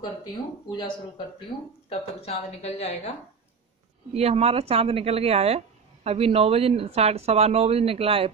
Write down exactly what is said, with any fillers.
करती हूँ, पूजा शुरू करती हूँ, तब तक चांद निकल जाएगा। ये हमारा चांद निकल गया है, अभी नौ बजे साढ़े सवा नौ बजे निकला है।